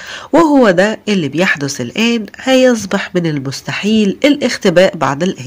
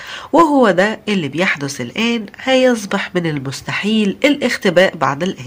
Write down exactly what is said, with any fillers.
وهو ده اللي بيحدث الآن. هيصبح من المستحيل الاختباء بعد الآن.